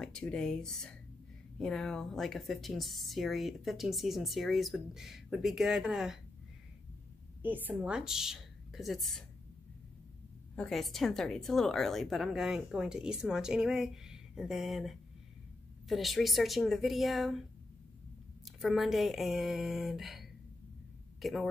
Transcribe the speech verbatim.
like two days. You know, like a fifteen series, fifteen season series would would be good. I'm gonna eat some lunch because it's okay. It's ten thirty. It's a little early, but I'm going going to eat some lunch anyway, and then finish researching the video for Monday and get my work.